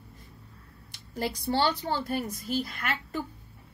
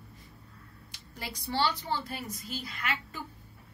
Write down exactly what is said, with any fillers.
like small small things he had to